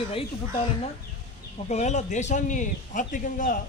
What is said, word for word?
రైతు పుట్టాలన్నా, ఒకవేళ దేశాన్ని ఆర్థికంగా